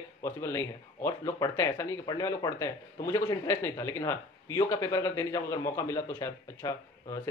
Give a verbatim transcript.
Possible नहीं है। और लोग पढ़ते हैं, ऐसा नहीं कि पढ़ने वाले लोग पढ़ते हैं, तो मुझे कुछ इंटरेस्ट नहीं था, लेकिन हाँ पीओ का पेपर अगर देने जाऊँ, अगर मौका मिला तो शायद अच्छा